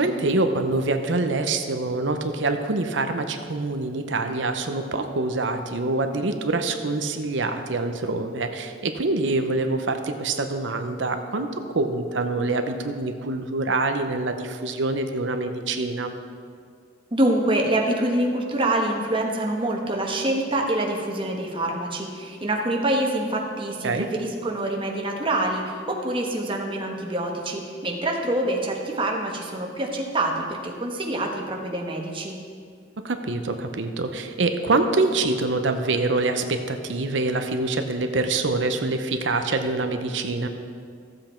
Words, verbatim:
Io quando viaggio all'estero noto che alcuni farmaci comuni in Italia sono poco usati o addirittura sconsigliati altrove e quindi volevo farti questa domanda: quanto contano le abitudini culturali nella diffusione di una medicina? Dunque, le abitudini culturali influenzano molto la scelta e la diffusione dei farmaci. In alcuni paesi infatti si Ok? preferiscono rimedi naturali oppure si usano meno antibiotici, mentre altrove certi farmaci sono più accettati perché consigliati proprio dai medici. Ho capito, ho capito. E quanto incidono davvero le aspettative e la fiducia delle persone sull'efficacia di una medicina?